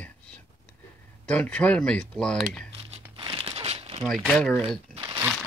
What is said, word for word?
Don't try to make flag. When I got her, it, it